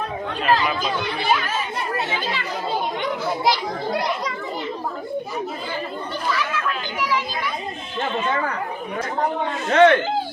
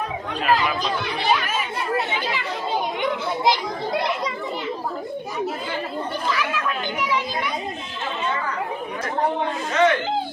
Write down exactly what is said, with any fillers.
Hey!